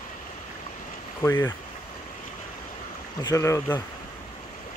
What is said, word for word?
koji je želeo da